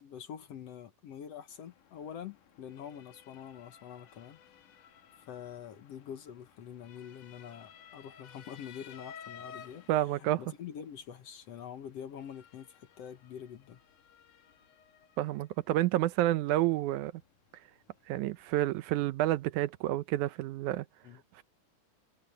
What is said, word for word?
بشوف ان منير احسن اولا لان هو من اسوان وانا من اسوان انا كمان. فدي جزء بيخليني اميل ان انا اروح لمحمد منير انه احسن من عمرو دياب. فاهمك اه. بس عمرو دياب مش وحش يعني، عمرو دياب هما الاتنين في حتة كبيرة جدا. فاهمك اه. طب انت مثلا لو يعني في ال- في البلد بتاعتكو او كده في ال...